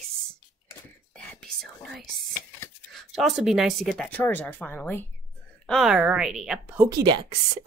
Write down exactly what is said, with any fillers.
nice. That'd be so nice. It'd also be nice to get that Charizard finally. Alrighty, a Pokédex.